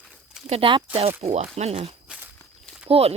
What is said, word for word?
กระดับแต่ปวกมันนะโพด